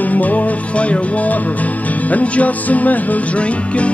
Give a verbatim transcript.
More fire, water, and just a metal drink.